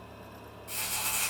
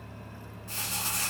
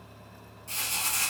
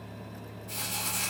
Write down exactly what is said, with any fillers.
(no speech)